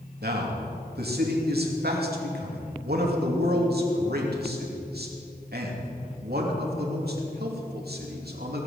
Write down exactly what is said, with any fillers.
Now, the city is fast becoming one of the world's great cities and one of the most healthful cities on the